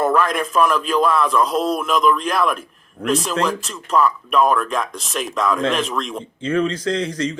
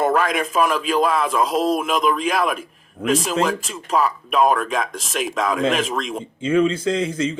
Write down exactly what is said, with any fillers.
right in front of your eyes, a whole nother reality. Rethink? Listen what Tupac's daughter got to say about it. Man, let's rewind. You hear what he said? He said you got